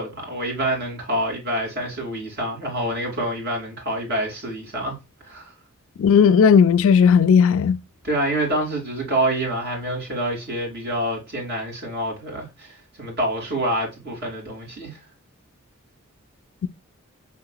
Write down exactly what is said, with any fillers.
嘛，我一般能考一百三十五以上，然后我那个朋友一般能考一百四以上。嗯，那你们确实很厉害呀。对啊，因为当时只是高一嘛，还没有学到一些比较艰难深奥的什么导数啊这部分的东西。